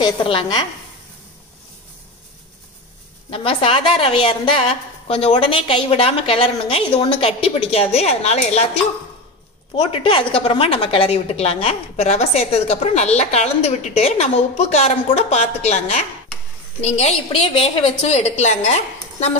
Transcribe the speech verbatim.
சேர்த்துடலாங்க. நம்ம சாதா ரவையாக இருந்தால் கொஞ்சம் உடனே கைவிடாமல் கிளறணுங்க. இது ஒன்றும் கட்டி பிடிக்காது, அதனால் எல்லாத்தையும் போட்டுட்டு அதுக்கப்புறமா நம்ம கிளறி விட்டுக்கலாங்க. இப்போ ரவை சேர்த்ததுக்கப்புறம் நல்லா கலந்து விட்டுட்டு நம்ம உப்பு காரம் கூட பார்த்துக்கலாங்க. நீங்கள் இப்படியே வேக வச்சும் எடுக்கலாங்க. நம்ம